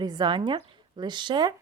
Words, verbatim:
врізання лише